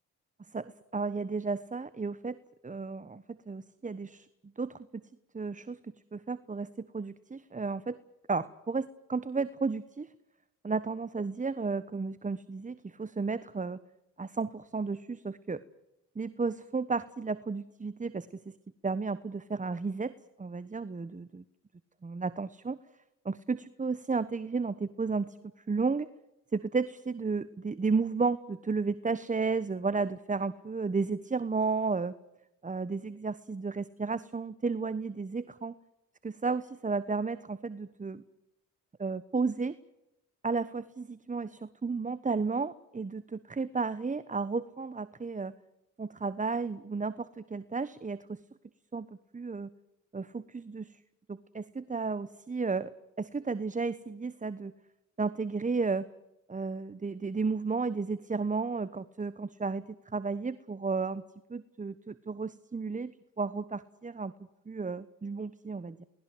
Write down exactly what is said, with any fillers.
Ça ç alors il y a déjà ça et au fait, heu, en fait, aussi il y a des ch d'autres petites, heu, choses que tu peux faire pour rester productif. Heu, en fait alors pour res quand on veut être productif, on a tendance à se dire, heu, comme comme tu disais, qu'il faut se mettre, heu, à cent pour cent dessus, sauf que les pauses font partie de la productivité parce que c'est ce qui te permet un peu de faire un reset, on va dire, de de de de ton attention. Donc ce que tu peux aussi intégrer dans tes pauses un petit peu plus longues, c'est peut-être, tu sais, de des des mouvements, de te lever de ta chaise, voilà, de faire un peu, heu, des étirements, heu heu, des exercices de respiration, t'éloigner des écrans. Parce que ça aussi, ça va permettre, en fait, de te, heu, poser à la fois physiquement et surtout mentalement et de te préparer à reprendre après, heu, ton travail ou n'importe quelle tâche et être sûr que tu sois un peu plus, heu heu, focus dessus. Donc est-ce que tu as aussi, heu, est-ce que tu as déjà essayé ça de d'intégrer, heu heu, des des des mouvements et des étirements, heu, quand, heu, quand tu as arrêté de travailler pour, heu, un petit peu te te te restimuler puis pouvoir repartir un peu plus, heu, du bon pied, on va dire?